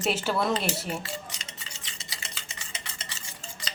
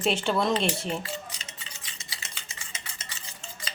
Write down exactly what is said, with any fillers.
Paste बनवून घ्यायची.